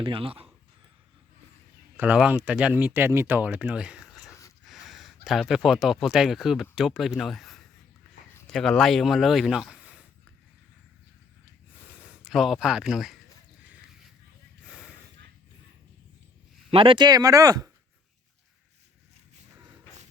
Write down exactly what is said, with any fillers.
พี่น้องเนาะกระวังแต่ยันมีแตนมีต่อเลยพี่น้องถ้าไปพอต่อพอแตนก็คือแบบจบเลยพี่น้องจะก็ไล่ลงมาเลยพี่น้องรอเอาผ้าพี่น้องมาเด้อเจ้มาเด้อ